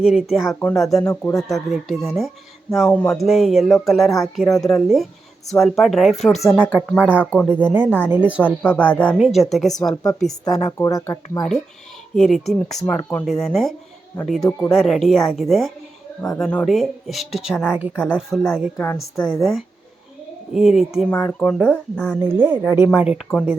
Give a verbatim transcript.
ಈ ರೀತಿ ಹಾಕೊಂಡು ಅದನ್ನು ಕೂಡ ತೆಗೆದಿಟ್ಟಿದ್ದೇನೆ. ನಾವು ಮೊದಲೇ ಯೆಲ್ಲೋ ಕಲರ್ ಹಾಕಿರೋದ್ರಲ್ಲಿ ಸ್ವಲ್ಪ ಡ್ರೈ ಫ್ರೂಟ್ಸನ್ನು ಕಟ್ ಮಾಡಿ ಹಾಕ್ಕೊಂಡಿದ್ದೇನೆ. ನಾನಿಲ್ಲಿ ಸ್ವಲ್ಪ ಬಾದಾಮಿ ಜೊತೆಗೆ ಸ್ವಲ್ಪ ಪಿಸ್ತಾನ ಕೂಡ ಕಟ್ ಮಾಡಿ ಈ ರೀತಿ ಮಿಕ್ಸ್ ಮಾಡ್ಕೊಂಡಿದ್ದೇನೆ. ನೋಡಿ ಇದು ಕೂಡ ರೆಡಿ ಆಗಿದೆ. ಇವಾಗ ನೋಡಿ ಎಷ್ಟು ಚೆನ್ನಾಗಿ ಕಲರ್ಫುಲ್ಲಾಗಿ ಕಾಣಿಸ್ತಾ ಇದೆ. ಈ ರೀತಿ ಮಾಡಿಕೊಂಡು ನಾನಿಲ್ಲಿ ರೆಡಿ ಮಾಡಿ ಇಟ್ಕೊಂಡಿದ್ದೆ.